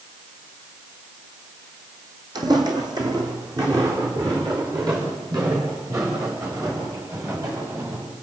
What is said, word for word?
(no speech)